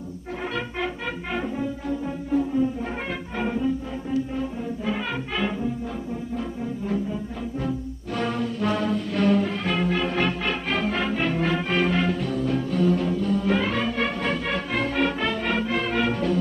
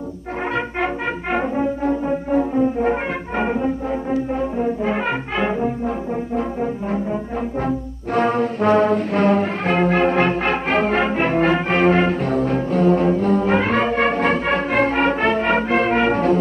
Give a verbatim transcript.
(no speech)